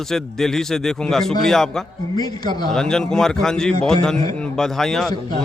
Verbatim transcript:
से दिल्ली से देखूंगा। शुक्रिया आपका। रंजन कुमार खान जी, बहुत धन बधाइयाँ।